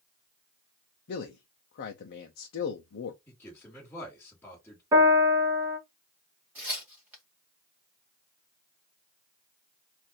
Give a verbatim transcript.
Billy, cried the man, still more. He gives them advice about their...